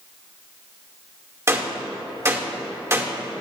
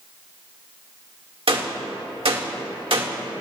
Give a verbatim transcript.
(no speech)